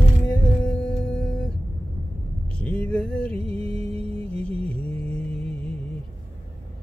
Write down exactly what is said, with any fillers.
기다리기에